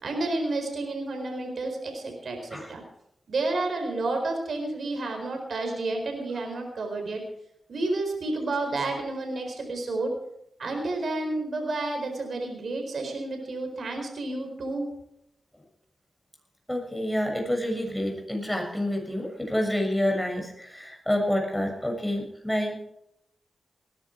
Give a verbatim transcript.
under investing in fundamentals, etc. etc. There are a lot of things we have not touched yet and we have not covered yet. We will speak about that in our next episode. Until then, bye bye. That's a very great session with you. Thanks to you too. Okay, yeah, it was really great interacting with you. It was really a nice uh, podcast. Okay, bye.